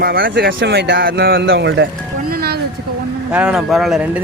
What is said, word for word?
மனசு கஷ்டமாயிட்டா அதனால வந்து அவங்கள்ட்ட ஒன்று நாள் வச்சுக்கோ ஒன்று பரவாயில்ல ரெண்டு